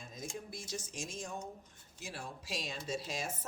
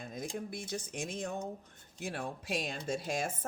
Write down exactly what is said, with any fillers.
And it can be just any old, you know, pan that has